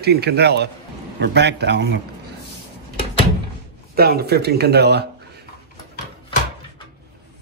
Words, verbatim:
fifteen candela. We're back down, down to fifteen candela.